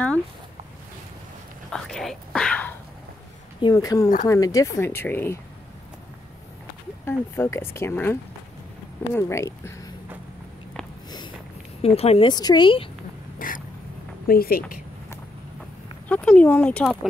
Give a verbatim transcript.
down. Okay. You would come and climb a different tree. Unfocus, camera. All right. You gonna climb this tree? What do you think? How come you only talk when